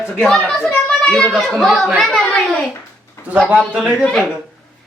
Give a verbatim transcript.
घ्यावं लागतं. तुझा बाप तर लय देतोय ग.